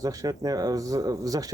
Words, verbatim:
Захищати, захищати